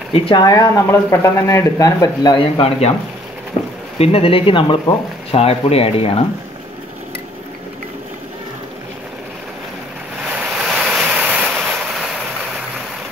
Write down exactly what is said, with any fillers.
ഈ ചായ നമ്മൾ പെട്ടെന്ന് തന്നെ എടുക്കാനും പറ്റില്ല, അത് ഞാൻ കാണിക്കാം. പിന്നെ ഇതിലേക്ക് നമ്മളിപ്പോൾ ചായപ്പൊടി ആഡ് ചെയ്യണം.